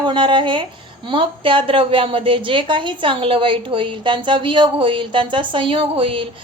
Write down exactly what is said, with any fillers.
होणार आहे, मग त्या द्रव्यामध्ये जे काही चांगलं वाईट होईल, त्यांचा वियोग होईल, त्यांचा संयोग होईल,